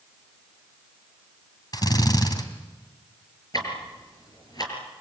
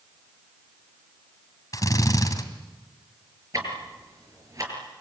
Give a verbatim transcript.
(no speech)